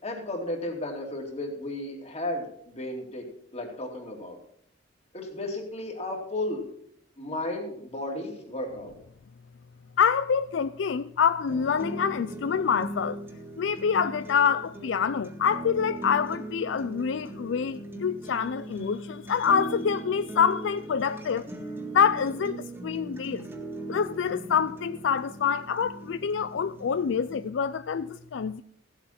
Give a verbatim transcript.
and cognitive benefits which we have been take, like talking about. It's basically a full mind body workout. I have been thinking of learning an instrument myself, maybe a guitar or piano. I feel like I would be a great way to channel emotions and also give me something productive that isn't screen based. Plus, there is something satisfying about creating your own own music rather than just consuming.